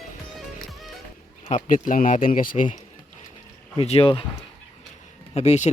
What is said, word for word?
update lang natin kasi medyo nabisi